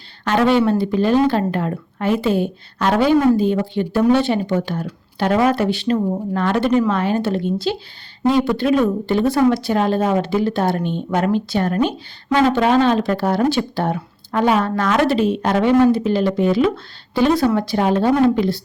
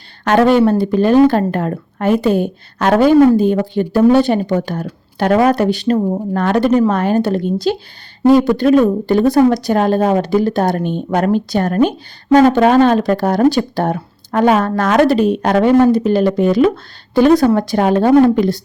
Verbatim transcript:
అరవై మంది పిల్లలను కంటాడు. అయితే అరవై మంది ఒక యుద్ధంలో చనిపోతారు. తర్వాత విష్ణువు నారదుడి మాయను తొలగించి నీ పుత్రులు తెలుగు సంవత్సరాలుగా వర్ధిల్లుతారని వరమిచ్చారని మన పురాణాల ప్రకారం చెప్తారు. అలా నారదుడి అరవై మంది పిల్లల పేర్లు తెలుగు సంవత్సరాలుగా మనం పిలుస్తాం.